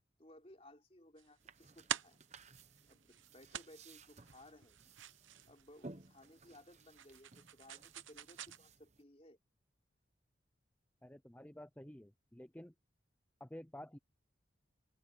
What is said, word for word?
तो अभी आलसी हो गए हैं, किसको खाएं, अब बैठे बैठे जो खा रहे हैं, अब खाने की आदत बन गई है, तो सुधारने की जरूरत भी तो हम सबकी ही है। अरे तुम्हारी बात सही है, लेकिन अब एक बात